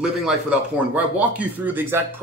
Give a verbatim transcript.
living life without porn, where I walk you through the exact